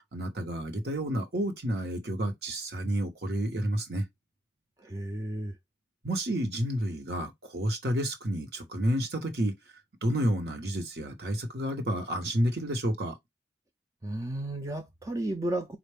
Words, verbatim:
あなたが挙げたような大きな影響が実際に起こり得ますね。へえ。もし人類がこうしたリスクに直面したとき、どのような技術や対策があれば安心できるでしょうか？うーん、やっぱりブラック